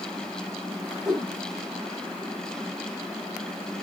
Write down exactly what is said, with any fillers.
(no speech)